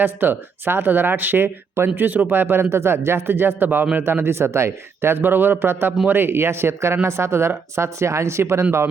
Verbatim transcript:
जास्त सात हजार आठशे पंचवीस रुपयापर्यंतचा जास्तीत जास्त भाव मिळताना दिसत आहे। त्याचबरोबर प्रताप मोरे या शेतकऱ्यांना सात हजार सातशे ऐंशी पर्यंत भाव